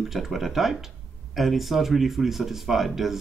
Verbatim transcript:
looked at what I typed, and it's not really fully satisfied. There's